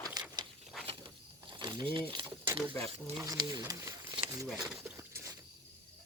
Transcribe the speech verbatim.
ทีนี้รูปแบบพวกนี้มีมีแหวน